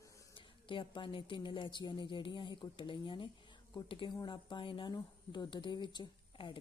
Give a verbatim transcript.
ਤੇ ਆਪਾਂ ਨੇ ਤਿੰਨ ਇਲਾਇਚੀਆਂ ਨੇ ਜਿਹੜੀਆਂ ਇਹ ਕੁੱਟ ਲਈਆਂ ਨੇ। ਕੁੱਟ ਕੇ ਹੁਣ ਆਪਾਂ ਇਹਨਾਂ ਨੂੰ ਦੁੱਧ ਦੇ ਵਿੱਚ ਐਡ